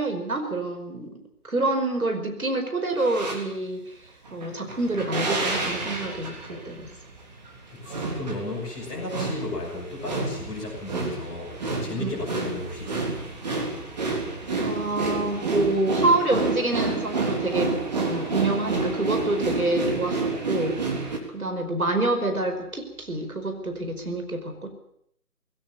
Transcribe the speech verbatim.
있나 그런 그런 걸 느낌을 토대로 이 어, 작품들을 만들고 있다는 생각이 들 때가 있어. 그러면 혹시 생각하시는 거 말고 또 다른 지브리 작품들에서 재밌게 봤던 거 혹시 있어요? 아, 뭐 하울의 움직이는 성도 되게 어, 유명하니까 그것도 되게 좋았었고, 그 다음에 뭐 마녀 배달부 키키 그것도 되게 재밌게 봤고.